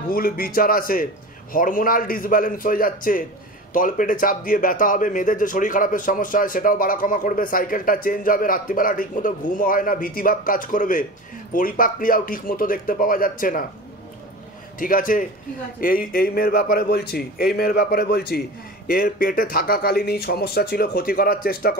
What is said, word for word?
ভুল বিচার আছে, হরমোনাল ডিসব্যালেন্স হয়ে যাচ্ছে, তলপেটে চাপ দিয়ে ব্যথা হবে, মেয়েদের যে শরীর খারাপের সমস্যা হয় সেটাও বাড়া কমা করবে, সাইকেলটা চেঞ্জ হবে, রাত্রিবেলা ঠিকমতো ঘুমও হয় না, ভীতিভাব কাজ করবে, পরিপাক ক্রিয়াও ঠিকমতো দেখতে পাওয়া যাচ্ছে না। ঠিক আছে, এই এই মেয়ের ব্যাপারে বলছি, এই মেয়ের ব্যাপারে বলছি এর পেটে থাকাকালীনই সমস্যা ছিল, ক্ষতি করার চেষ্টা